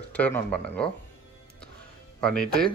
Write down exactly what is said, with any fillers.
Turn on பண்ணுங்க. பண்ணிவிட்டு